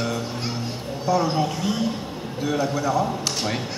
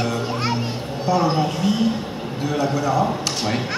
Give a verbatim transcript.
Euh, on parle aujourd'hui de la Guanara. Oui.